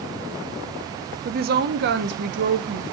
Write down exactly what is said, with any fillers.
With his own guns we drove him